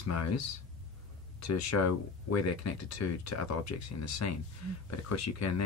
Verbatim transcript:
gizmos to show where they're connected to to other objects in the scene. Mm. But of course you can then